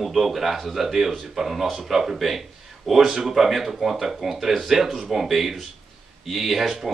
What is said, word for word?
mudou, graças a Deus, e para o nosso próprio bem. Hoje esse agrupamento conta com trezentos bombeiros e responsáveis